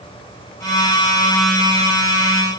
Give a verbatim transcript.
(no speech)